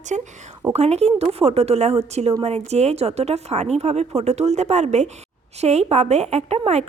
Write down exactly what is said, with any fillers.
ওখানে কিন্তু ফটো তোলা হচ্ছিল, মানে যে যতটা ফানিভাবে ফটো তুলতে পারবে সেই পাবে একটা মাইক্রো